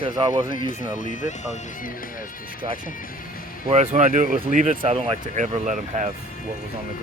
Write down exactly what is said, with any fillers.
because I wasn't using a leave-it. I was just using it as distraction. Whereas when I do it with leave-its, I don't like to ever let them have what was on the ground.